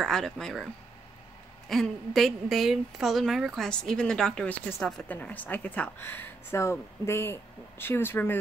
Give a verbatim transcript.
out of my room. And they they followed my request. Even the doctor was pissed off at the nurse. I could tell. So they she was removed.